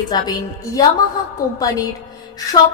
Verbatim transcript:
যাবেন ইয়ামাহা কোম্পানির সব